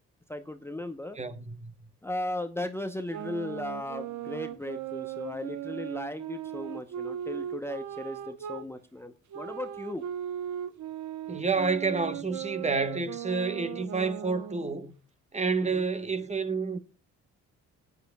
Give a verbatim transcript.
if I could remember. Yeah. Uh, that was a little uh, great breakthrough. So I literally liked it so much. You know, till today I cherish it so much, man. What about you? Yeah, I can also see that it's uh, eighty-five for two. And uh, if in